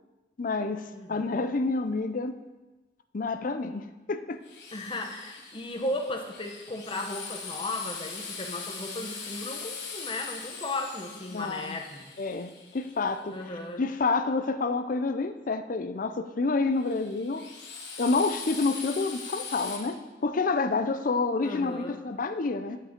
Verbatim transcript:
Mas a neve minha amiga não é pra mim. E roupas, tu teve que comprar roupas novas aí, porque as nossas roupas de frio não, né, não comportam assim uma neve. É, de fato. Uhum. De fato, você falou uma coisa bem certa aí. Nosso frio aí no Brasil, eu não estive no frio de São Paulo, né? Porque, na verdade, eu sou originalmente uhum. da Bahia, né?